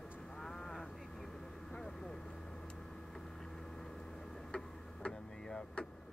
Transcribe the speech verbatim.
And then the uh,